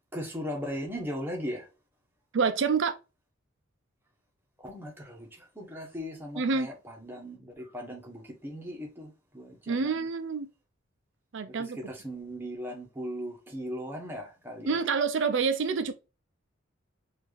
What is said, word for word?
Ke Surabayanya jauh lagi ya? Dua jam, Kak. Oh, nggak terlalu jauh berarti sama mm-hmm. kayak Padang. Dari Padang ke Bukit Tinggi itu dua jam. Mm. Padang sekitar ke... sembilan puluh kiloan ya kali. Mm, ya? Kalau Surabaya sini tujuh